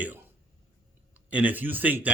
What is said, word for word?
And if you think that